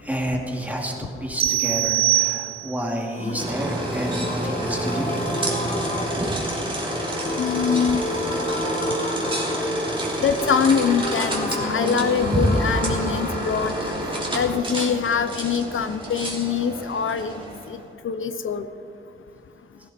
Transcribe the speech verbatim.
and he has to piece together why he's there and what he has to do. That sounds intense. I love a good anime plot. Does he have any companies or is it truly sold?